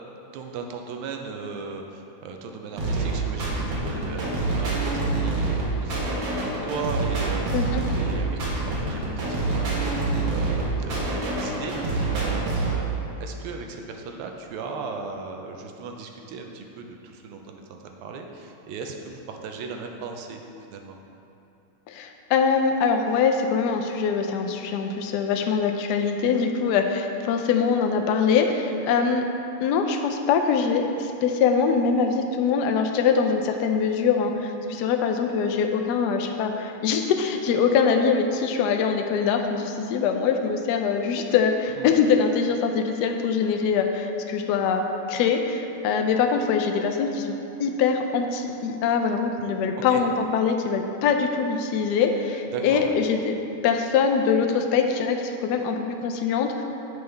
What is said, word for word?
Donc dans ton domaine, heu heu, ton domaine artistique, j'imagine que, heu, toi et Mmh mh. et avec ton avec ton de dessiner, heu, est-ce qu'avec cette personne-là, tu as, heu, justement discuté un petit peu de tout ce dont on est en train de parler? Et est-ce que vous partagez la même pensée, finalement? Hem, alors ouais, c'est quand même un sujet, bah, c'est un sujet en plus, heu, vachement d'actualité du coup, heu, forcément on en a parlé. Hem, non, je pense pas que j'ai spécialement le même avis que tout le monde. Alors je dirais dans une certaine mesure, hein, parce que c'est vrai par exemple, heu, j'ai aucun, heu, je sais pas, j'ai j'ai aucun ami avec qui je suis allée en école d'art qui me dit: «Si, si, bah, moi je me sers, heu, juste, heu, de l'intelligence artificielle pour générer, heu, ce que je dois créer». Heu, mais par contre, ouais, j'ai des personnes qui sont hyper anti I A, vraiment qui ne veulent pas en OK, entendre parler, qui veulent pas du tout l'utiliser. d'accord. Et j'ai des personnes de l'autre spectre, je dirais, qui sont quand même un peu plus conciliantes,